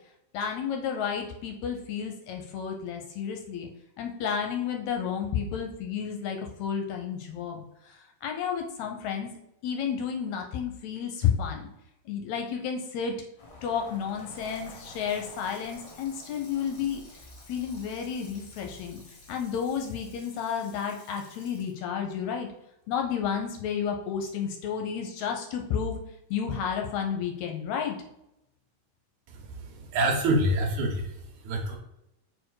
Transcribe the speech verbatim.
Planning with the right people feels effortless, seriously, and planning with the wrong people feels like a full time job. And yeah, with some friends, even doing nothing feels fun. Like you can sit, talk nonsense, share silence, and still you will be feeling very refreshing. And those weekends are that actually recharge you, right? Not the ones where you are posting stories just to prove you had a fun weekend, right? Absolutely, absolutely. You are true.